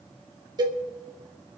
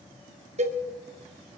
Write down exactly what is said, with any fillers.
(no speech)